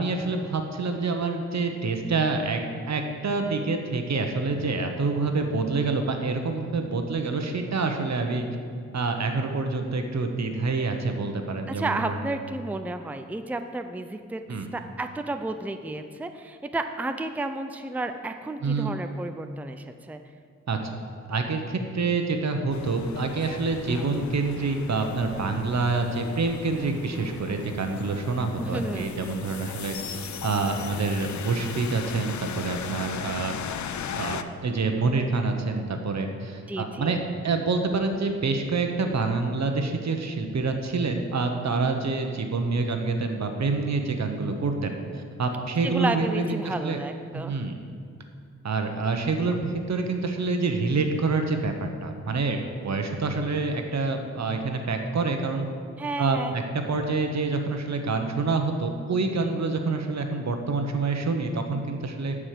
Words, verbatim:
আমি আসলে ভাবছিলাম যে আমার যে টেস্টটা এক একটা দিকে থেকে আসলে যে এতভাবে বদলে গেল বা এরকমভাবে বদলে গেল সেটা আসলে আমি আ এখনো পর্যন্ত একটু দ্বিধায় আছে বলতে পারেন আচ্ছা, যেমনটা আপনার বললাম। কি মনে হয় এই যে আপনার মিউজিক হুম। টেস্টটা এতটা বদলে গিয়েছে, এটা আগে কেমন ছিল আর এখন কি হুম। ধরনের পরিবর্তন এসেছে? আচ্ছা। আগের ক্ষেত্রে যেটা হতো, আগে আসলে জীবনকেন্দ্রিক বা আপনার বাংলা যে প্রেমকেন্দ্রিক বিশেষ করে যে গানগুলো শোনা হতো হুম, আরকি। হুম। যেমন ধরেন আসলে আ আমাদের মুশফিক আছেন, তারপরে আপনার আ আ এই যে মনির খান আছেন, তারপরে জি, আ জি। মানে অ্যা বলতে পারেন যে বেশ কয়েকটা বাংলাদেশী যে শিল্পীরা ছিলেন, আ তারা যে জীবন নিয়ে গান গেতেন বা প্রেম নিয়ে যে গানগুলো করতেন, আপ সেগুলো সেগুলোর আগে ভিতরে বেশি কিন্তু ভালো আসলে লাগতো। হুম। আর আ সেগুলোর ভিতরে কিন্তু আসলে এই যে রিলেট করার যে ব্যাপারটা, মানে বয়সও তো আসলে একটা আ এখানে ফ্যাক্ট করে। কারণ হ্যাঁ, আ হ্যাঁ। একটা পর্যায়ে যেয়ে যখন আসলে গান শোনা হতো, ওই গানগুলো যখন আসলে এখন বর্তমান সময়ে শুনি, তখন কিন্তু আসলে